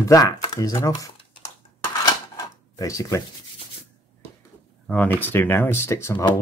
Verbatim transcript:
That is enough, basically. All I need to do now is stick some holes